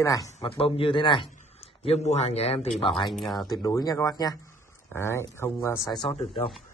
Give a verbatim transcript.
Thế này, mặt bông như thế này. Nhưng mua hàng nhà em thì bảo hành uh, tuyệt đối nha các bác nhé. Đấy, không uh, sai sót được đâu.